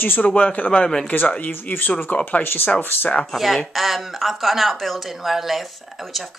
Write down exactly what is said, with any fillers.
do you sort of work at the moment? Because you've you've sort of got a place yourself set up, haven't yeah, you? Yeah, um, I've got an outbuilding where I live, which I've